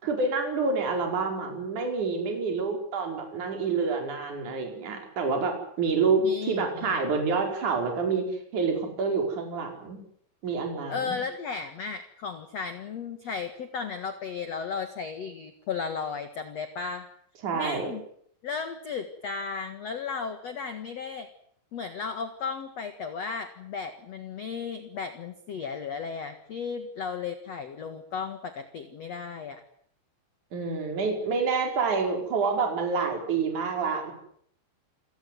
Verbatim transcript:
คือไปนั่งดูในอัลบั้มอ่ะไม่มีไม่มีรูปตอนแบบนั่งอีเรือนานอะไรอย่างเงี้ยแต่ว่าแบบมีรูปนี่ที่แบบถ่ายบนยอดเขาแล้วก็มีเฮลิคอปเตอร์อยู่ข้างหลังมีอันนั้นเออแล้วแถมอ่ะของฉันใช้ที่ตอนนั้นเราไปแล้วเราใช้อีกโพลารอยด์จำได้ปะใช่แม่งเริ่มจืดจางแล้วเราก็ดันไม่ได้เหมือนเราเอากล้องไปแต่ว่าแบตมันไม่แบตมันเสียหรืออะไรอ่ะที่เราเลยถ่ายลงกล้องปกติไม่ได้อ่ะ อืมไม่ไม่แน่ใจเพราะว่าแบบมันหลายปีมากละ